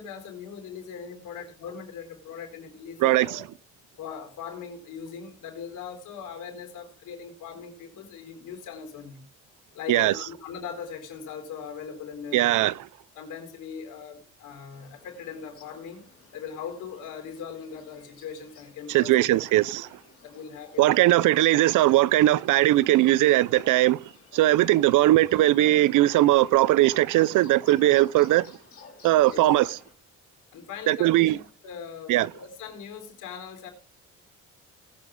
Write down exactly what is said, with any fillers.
as a new release any product, government related product in release products for farming using, that is also awareness of creating farming people's news channels only. Like yes. Annadata sections also available in the yeah. Sometimes we uh, uh, affected in the farming. They will how to uh, resolve in that uh, situations and situations. Yes. That will happen. What kind of fertilizers or what kind of paddy we can use it at the time. So everything the government will be give some uh, proper instructions uh, that will be help for the uh, farmers. And finally, that will be uh, yeah. Some news channels.